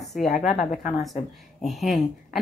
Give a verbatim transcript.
se agra na be kana sem eh